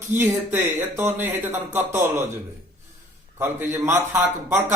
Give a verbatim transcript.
की हेतै, एतऽ नहि हेतै तहन कतऽ लऽ जेबै। कहलकै जे माथाक बड़का